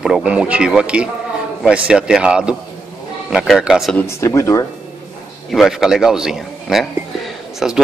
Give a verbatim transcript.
por algum motivo aqui, vai ser aterrado na carcaça do distribuidor e vai ficar legalzinha, né? Essas duas